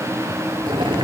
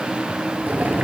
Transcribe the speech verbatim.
(no speech)